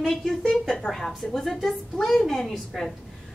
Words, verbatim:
make you think that perhaps it was a display manuscript.